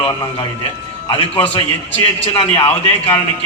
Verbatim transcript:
ಅನ್ನಂಗಾಗಿದೆ. ಅದಕ್ಕೋಸ್ಕರ ಹೆಚ್ಚು ಹೆಚ್ಚು ನಾನು ಯಾವುದೇ ಕಾರಣಕ್ಕೆ